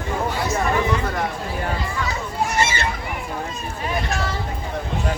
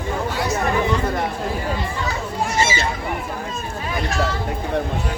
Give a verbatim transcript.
Thank you very much.